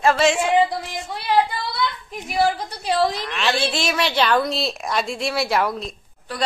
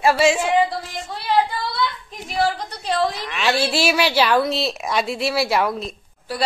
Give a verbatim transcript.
अब तो मेरे को ही आता होगा, किसी और को तो क्या होगी। हाँ दीदी मैं जाऊंगी, हाँ दीदी मैं जाऊंगी।